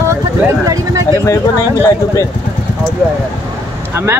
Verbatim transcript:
अरे मेरे को नहीं मिला जुबे। अब मैम